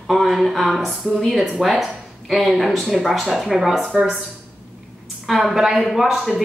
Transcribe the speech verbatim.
on um, a spoolie that's wet, and I'm just going to brush that through my brows first. Um, but I had watched the video